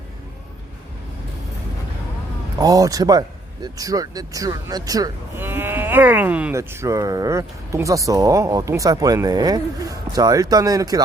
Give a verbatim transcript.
아 제발 내추럴 내추럴 내추럴 음, 내추럴 똥 쌌어. 어, 똥 쌀 뻔했네. 자 일단은 이렇게